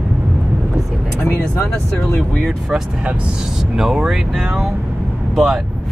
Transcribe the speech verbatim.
I mean, it's not necessarily weird for us to have snow right now, but